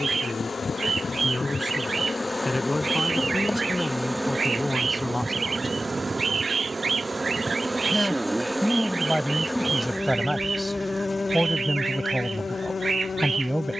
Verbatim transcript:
He understood that it was by the Queen's command for to warn Sir Launcelot. Moved by the entreaties of Phradamastus, ordered him to the call of the bell, and he obeyed.